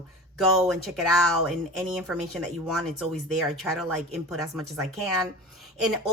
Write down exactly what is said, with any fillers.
go and check it out, and any information that you want, it's always there. I try to like input as much as I can. And